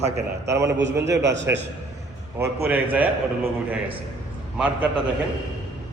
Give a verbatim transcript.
থাকে না, তার মানে বুঝবেন যে ওটা শেষ, হয় পরে এক যায় ওটা লোক উঠে গেছে। মাঠ কাটটা দেখেন